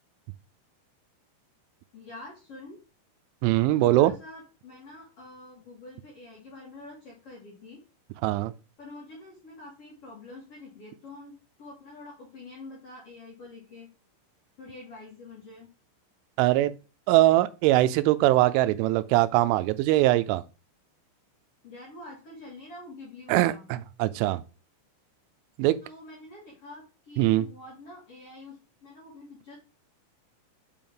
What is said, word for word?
यार सुन। हम्म, बोलो। थोड़ा सा मैं ना गूगल पे एआई के बारे में थोड़ा चेक कर रही थी। हाँ। पर मुझे ना इसमें काफी प्रॉब्लम्स भी दिख रही है, तो हम तू अपना थोड़ा ओपिनियन बता एआई को लेके। थोड़ी एडवाइस दे मुझे। अरे, एआई से तो करवा क्या रही थी? मतलब क्या काम आ गया तुझे एआई का? यार वो आजकल चल नहीं रहा, वो गिबली वाला। अच्छा। देख। तो मैंने ना देखा कि वो हम्म। बहुत ना एआई उसमें ना वो अपनी पिक्चर